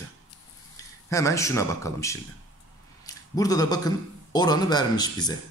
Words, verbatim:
çıktı. Hemen şuna bakalım şimdi. Burada da bakın oranı vermiş bize.